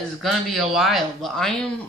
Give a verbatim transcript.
It's gonna be a while, but I am